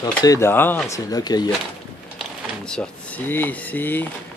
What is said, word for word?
Ça c'est là, c'est là qu'il y a une sortie ici.